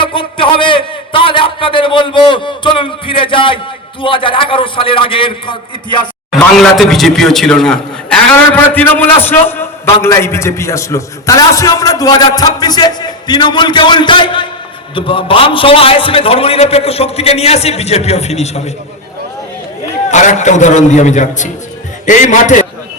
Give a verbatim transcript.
করতে হবে। তাহলে আপনাদের বলবো চলুন ফিরে যাই দু হাজার এগারো সালের আগের ইতিহাস। বাংলাতে বিজেপিও ছিল না, এগারোর পরে তৃণমূল আসলো, বাংলায় বিজেপি আসলো। তাহলে আসি আমরা দু হাজার ছাব্বিশে তৃণমূলকে উল্টাই, বাম সহ আইএসএফ ধর্মনিরপেক্ষ শক্তিকে নিয়ে আসি, বিজেপিও ফিনিশ হবে। আর একটা উদাহরণ দিয়ে আমি যাচ্ছি, এই মাঠে